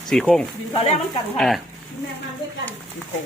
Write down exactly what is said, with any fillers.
สี่โค้งดินขอแรกมันกันค่ะแม่พันด้วยกันสี่โค้ง